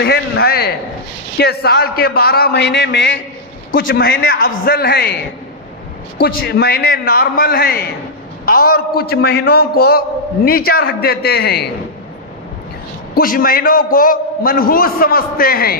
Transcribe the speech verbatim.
जहन है कि साल के बारह महीने में कुछ महीने अफजल हैं, कुछ महीने नॉर्मल हैं और कुछ महीनों को नीचा रख देते हैं, कुछ महीनों को मनहूस समझते हैं।